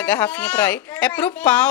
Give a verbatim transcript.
garrafinha pra ir. É pro Paulo.